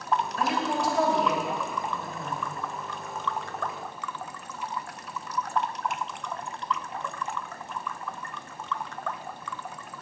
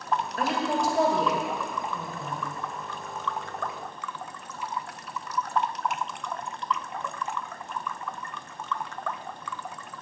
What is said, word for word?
Damit kontrolliere.